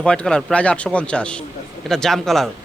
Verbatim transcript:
White colour, price আটশো পঞ্চাশ। এটা জাম কালার।